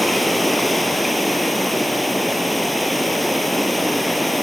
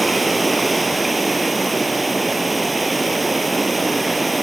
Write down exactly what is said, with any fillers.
(no speech)